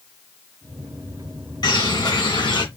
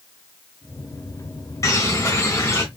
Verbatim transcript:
(no speech)